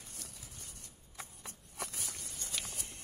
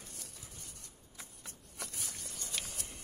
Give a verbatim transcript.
(no speech)